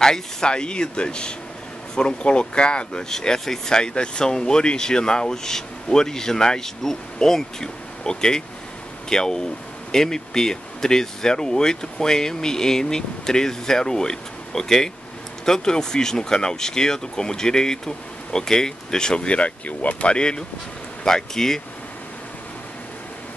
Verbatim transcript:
As saídas foram colocadas, essas saídas são originais, originais do Onkyo, ok? Que é o M P treze zero oito com M N treze zero oito, ok? Tanto eu fiz no canal esquerdo como direito, ok? Deixa eu virar aqui o aparelho, tá aqui.